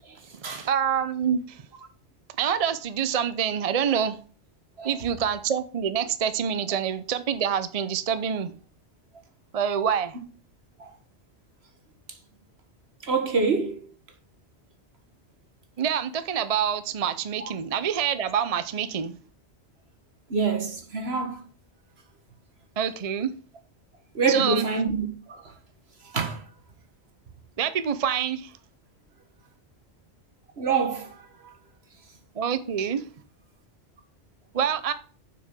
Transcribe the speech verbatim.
Um, I want us to do something. I don't know if you can talk in the next thirty minutes on a topic that has been disturbing me for a while. Okay. Yeah, I'm talking about matchmaking. Have you heard about matchmaking? Yes, I have. Okay. Where people So, find where people find, love. okay. Well, I,